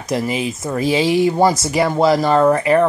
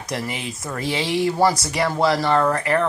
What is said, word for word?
Captain A three A once again when our air